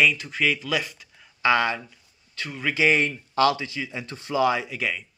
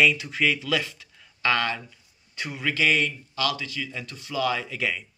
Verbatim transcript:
to create lift and to regain altitude and to fly again.